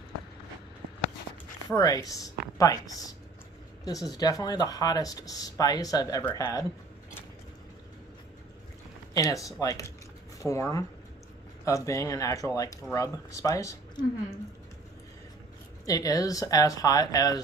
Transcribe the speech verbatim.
For a spice, this is definitely the hottest spice I've ever had in its like form of being an actual like rub spice. Mm-hmm. It is as hot as